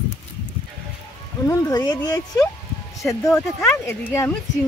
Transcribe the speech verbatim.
উনুন ধরিয়ে দিয়েছি, সেদ্ধ হতে থাক। এদিকে আমি